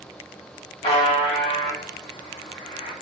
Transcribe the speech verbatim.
(no speech)